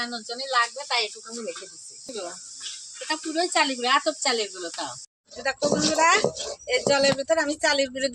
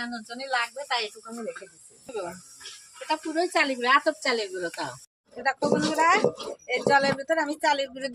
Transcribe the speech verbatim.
জন্য লাগবে তাই একটু আমি রেখে দিচ্ছি। এটা পুরোই চালের গুঁড়ো, আতপ চালের গুঁড়ো। তাও দেখো বন্ধুরা, এর জলের ভিতরে আমি চালের গুঁড়ো